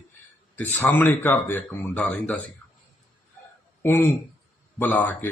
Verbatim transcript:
ਤੇ ਸਾਹਮਣੇ ਘਰ ਦੇ ਇੱਕ ਮੁੰਡਾ ਰਹਿੰਦਾ ਸੀ, ਉਹਨੂੰ ਬੁਲਾ ਕੇ